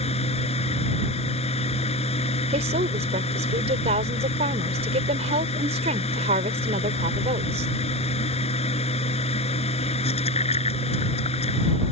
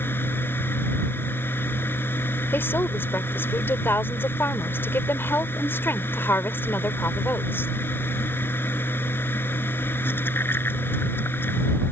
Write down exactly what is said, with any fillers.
They sold this breakfast food to thousands of farmers to give them health and strength to harvest another crop of oats.